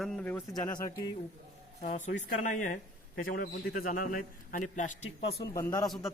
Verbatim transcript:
व्यवस्थित जाण्यासाठी सोयीस्कर नाही आहे, त्याच्यामुळे आपण तिथे जाणार नाहीत. आणि प्लॅस्टिक पासून बंधारा सुद्धा